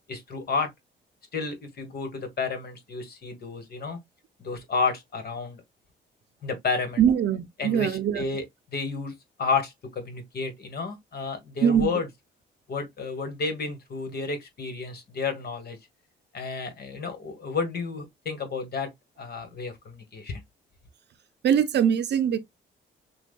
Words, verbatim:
is through art. Still, if you go to the pyramids, you see those, you know, those arts around the pyramids, Yeah, in yeah, which yeah. they they use arts to communicate, you know, uh, their Mhm. words, what uh, what they've been through, their experience, their knowledge. Uh, you know, what do you think about that uh, way of communication? Well, it's amazing